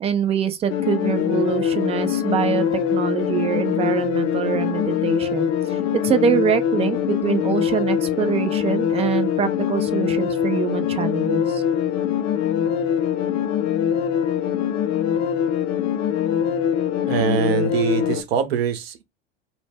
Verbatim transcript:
in ways that could revolutionize biotechnology or environmental remediation. It's a direct link between ocean exploration and practical solutions for human challenges. And the discoveries